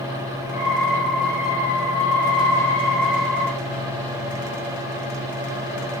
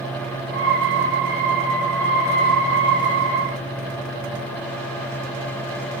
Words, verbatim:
(no speech)